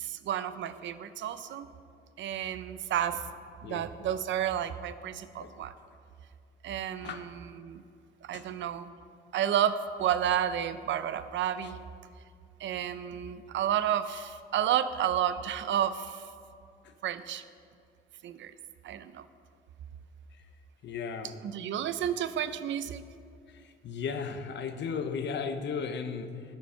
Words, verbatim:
It's one of my favorites also, and SAS. Yeah. That those are like my principal one. And I don't know. I love Voila de Barbara Pravi, and a lot of a lot a lot of French singers. I don't know. Yeah. Do you listen to French music? Yeah, I do. Yeah, I do. And